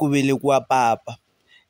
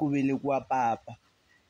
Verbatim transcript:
ku velekiwa papa.